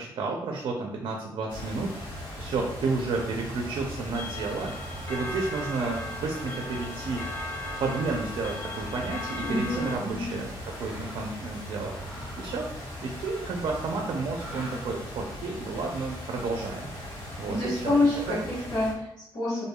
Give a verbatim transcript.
Читал, прошло там пятнадцать-двадцать минут, все, ты уже переключился на тело, и вот здесь нужно быстренько перейти, подмену сделать такое понятие и перейти на рабочее какое-то дополнительное дело. И все. И ты как бы автоматом мозг, он такой, окей, ладно, продолжаем. Вот, то есть с помощью каких-то способов